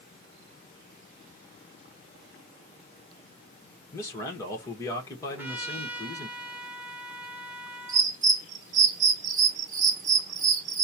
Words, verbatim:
Miss Randolph will be occupied in the same pleasing